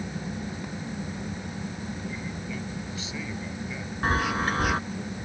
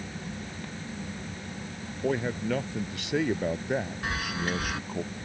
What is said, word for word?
I have nothing to say about that, Mister Copeland.